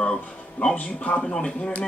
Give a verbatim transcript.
Bro, as long as you popping on the internet.